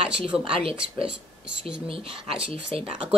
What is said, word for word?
actually from AliExpress. Excuse me, actually saying that. I got